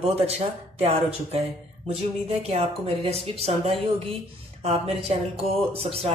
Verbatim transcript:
बहुत अच्छा तैयार हो चुका है। मुझे उम्मीद है कि आपको मेरी रेसिपी पसंद आई होगी। आप मेरे चैनल को सब्सक्राइब